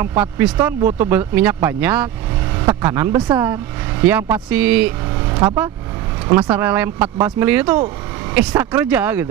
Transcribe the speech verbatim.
Empat piston butuh be minyak banyak, tekanan besar. Yang empat si apa masalah empat belas mili itu ekstra kerja gitu.